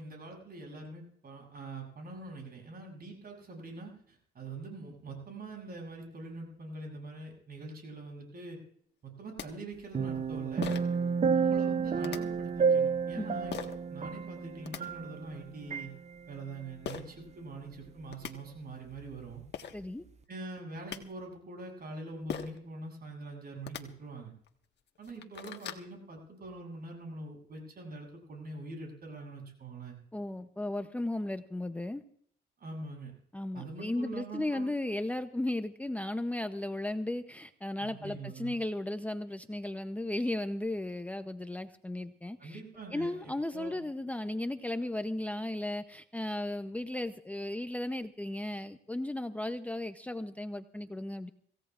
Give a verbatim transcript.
இந்த காலத்துல எல்லாருமே ப அ பண்ணணும்னு நெனைக்கிறேன். ஏன்னா டீடாக்ஸ் அப்டின்னா, அது வந்து மொ மொத்தமா இந்த மாரி தொழில்நுட்பங்கள், இந்த மாரி நிகழ்ச்சிகள வந்துட்டு மொத்தமா தள்ளி வைக்கிறதுன்னு அர்த்தம் இல்ல. நம்மள வந்து அளவுபடுத்திக்கணும். ஏன்னா, நானே பார்த்துக்கிட்டீங்கன்னா, என்னோடதெல்லாம் ஐடி வேல தாங்க. நைட் ஷிஃப்ட், மார்னிங் ஷிஃப்ட் மாசம் மாசம் மாறி மாறி வரும். சரி. அ வேலைக்கு போறப்ப கூட காலையில ஒன்பது மணிக்கு போனா, சாயந்தரம் அஞ்சு, ஆறு மணிக்கு விட்டுருவாங்க. ஆனா, இப்போலாம் பார்த்தீங்கன்னா, பத்து, பதினொரு மணி நேரம் நம்மள வச்சு அந்த இடத்துல கொன்னே உயிர் எடுத்துடுறாங்கன்னு வச்சுக்கோங்களேன். ஓ! இப்போ வொர்க் ஃப்ரம் ஹோம்ல இருக்கும்போது. ஆமாங்க. ஆமா. அது இந்த மட்டும் இல்லாம பிரச்சனை வந்து எல்லாருக்குமே இருக்கு. நானுமே அதில உழண்டு, அதனால பல அப்டிங்களா? பிரச்சனைகள், உடல் சார்ந்த பிரச்சனைகள் வந்து வெளிய வந்து அ கொஞ்சம் ரிலாக்ஸ் பண்ணியிருக்கேன். கண்டிப்பாங்க. ஏன்னா, அவங்க இப்போ சொல்றது இதுதான். "நீங்க என்ன கிளம்பி வரீங்களா? இல்ல அ வீட்ல ஸ் வீட்ல தானே இருக்கிறீங்க. கொஞ்சம் நம்ம ப்ராஜெக்ட்டுக்காக எக்ஸ்ட்ரா கொஞ்சம் டைம் ஒர்க் பண்ணி குடுங்க" அப்டி